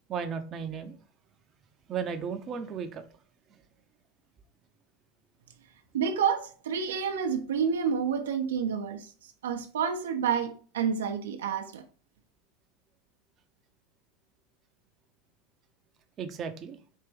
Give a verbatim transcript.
Why not nine a m? When I don't want to wake up. Because three a m is premium overthinking hours, uh, sponsored by anxiety as well. Exactly.